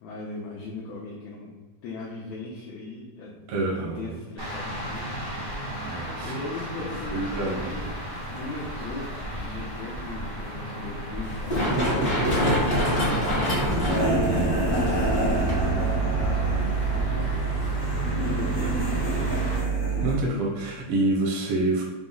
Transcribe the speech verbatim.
Mas eu imagino que alguém que não tem a vivência aí, já deve ter Aham. essa preparação. Primeiro que você Exato. comentou, comentou que você ouviu falar Não tem problema. E você